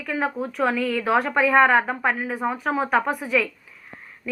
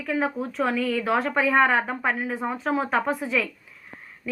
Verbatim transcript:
కింద కూర్చొని దోష పరిహారార్థం పన్నెండు సంవత్సరములు తపస్సు చేయి.